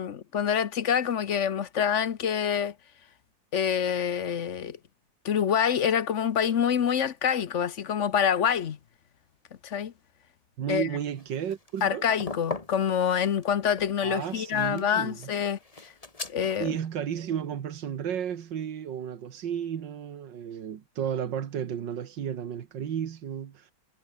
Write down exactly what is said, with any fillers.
cuando era chica como que mostraban que, eh, que Uruguay era como un país muy, muy arcaico, así como Paraguay, ¿cachai? Eh, Muy, muy en qué, disculpa. Arcaico, como en cuanto a Ah, tecnología, sí. avances. eh, Y es carísimo comprarse un refri o una cocina. Eh, toda la parte de tecnología también es carísimo.